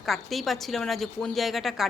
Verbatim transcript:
কাটতেই পারছিলাম না যে কোন জায়গাটা কাট